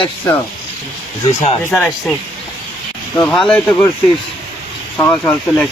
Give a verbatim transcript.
একশো জি স্যার জি স্যার আসছি তো ভালোই তো করছিস সকাল সকাল চলে